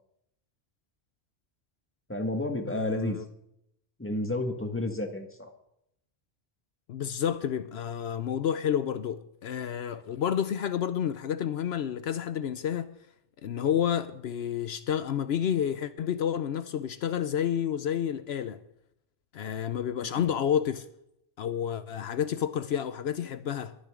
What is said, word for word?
فالموضوع بيبقى لذيذ من زاويه التطوير الذاتي يعني الصراحه. بالظبط، بيبقى موضوع حلو برضو. آه وبرضو في حاجة برضو من الحاجات المهمة اللي كذا حد بينساها، ان هو بيشتغل اما بيجي يحب يطور من نفسه بيشتغل زي وزي الآلة. آه ما بيبقاش عنده عواطف او آه، حاجات يفكر فيها او حاجات يحبها.